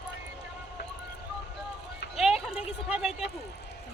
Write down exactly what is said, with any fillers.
এখান থেকে কিছু খাই যাইতে